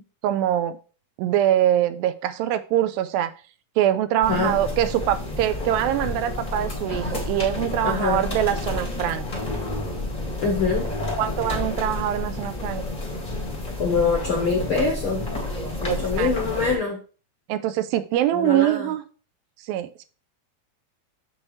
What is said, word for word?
como de, de escasos recursos, o sea, que es un trabajador, ah. que, su pap que, que va a demandar al papá de su hijo y es un trabajador Ajá. de la zona franca. Uh-huh. ¿Cuánto gana un trabajador en la zona franca? Como ocho mil pesos, ocho mil más o menos. Entonces, si tiene un no. hijo, sí,